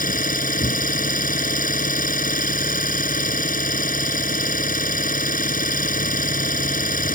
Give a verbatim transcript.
(no speech)